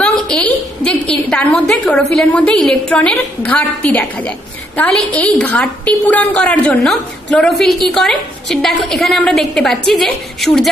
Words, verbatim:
এবং এই যে তার মধ্যে ক্লোরোফিলের মধ্যে ইলেকট্রনের ঘাটতি দেখা যায়। তাহলে এই ঘাটতি পূরণ করার জন্য ক্লোরোফিল কি করে সেটা দেখো, এখানে আমরা দেখতে পাচ্ছি যে সূর্য